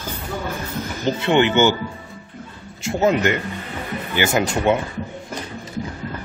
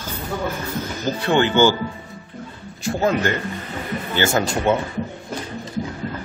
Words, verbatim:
목표 이거 초과인데? 예산 초과?